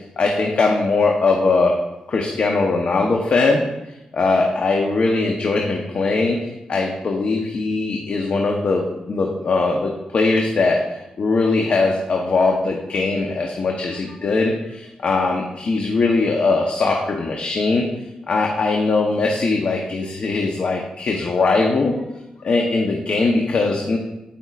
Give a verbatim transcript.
I think I'm more of a Cristiano Ronaldo fan. Uh, I really enjoy him playing. I believe he is one of the the, uh, the players that really has evolved the game as much as he did. Um, he's really a soccer machine. I, I know Messi like is his like his rival in, in the game because